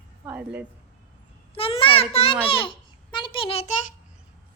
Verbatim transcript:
वाजले साडेतीन वाजले.